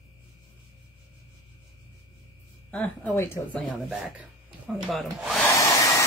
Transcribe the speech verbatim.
Uh, I'll wait till it's laying on the back, on the bottom.